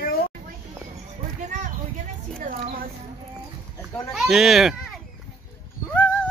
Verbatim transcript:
We're gonna we're gonna see the llamas. Let's go now. Yeah.